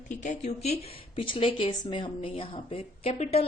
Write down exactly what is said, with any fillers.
ठीक है, क्योंकि पिछले केस में हमने यहाँ पे कैपिटल